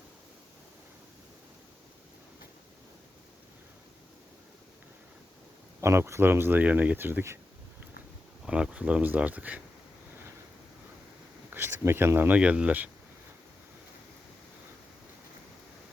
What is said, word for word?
Ana kutularımızı da yerine getirdik. Ana kutularımız da artık kışlık mekanlarına geldiler.